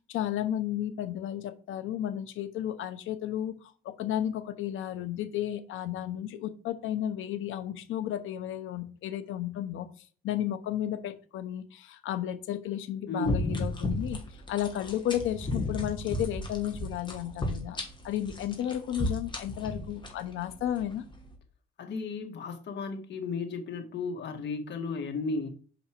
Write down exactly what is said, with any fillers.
చాలామంది పెద్దవాళ్ళు చెప్తారు, మన చేతులు అరచేతులు ఒకదానికొకటి ఇలా రుద్దితే ఆహ్, దాని నుంచి ఉత్పత్తయిన వేడి, ఆ ఉష్ణోగ్రత ఏవైతే ఉం ఏదైతే ఉంటుందో దాన్ని మొఖం మీద పెట్టుకొని, ఆ బ్లడ్ సర్క్యులేషన్‌కి బాగా హ్మ్. ఇదవుతుంది. అలా కళ్ళు కూడా తెరిచినప్పుడు మన చేతి రేఖల్ని చూడాలి అంటారు గదా! అది ఎంతవరకు నిజం? ఎంతవరకు అది వాస్తవమేనా? అది వాస్తవానికి మీరు చెప్పినట్టు ఆ రేఖలు అయన్నీ